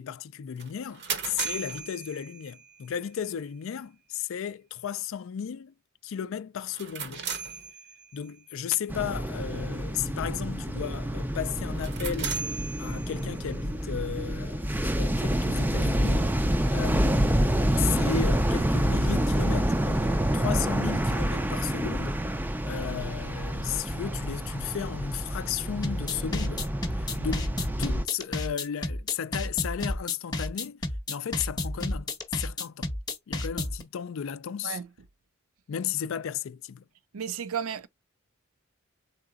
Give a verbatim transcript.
particules de lumière, c'est la vitesse de la lumière. Donc la vitesse de la lumière, c'est trois cent mille kilomètres par seconde. Donc je ne sais pas euh, si par exemple tu dois passer un appel à quelqu'un qui habite euh, euh, c'est deux milliers de kilomètres, trois cent mille kilomètres par seconde. Euh, si tu veux, tu, les, tu le fais en une fraction de seconde. Donc toute, euh, la, ça, ça a l'air instantané, mais en fait ça prend quand même un certain temps. Il y a quand même un petit temps de latence, ouais. Même si c'est pas perceptible. Mais c'est quand même